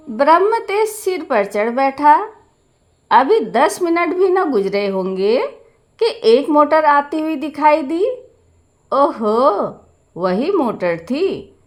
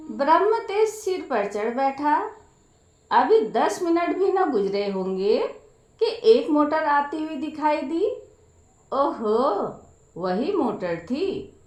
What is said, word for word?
ब्रह्म तेज सिर पर चढ़ बैठा। अभी दस मिनट भी न गुजरे होंगे कि एक मोटर आती हुई दिखाई दी। ओहो, वही मोटर थी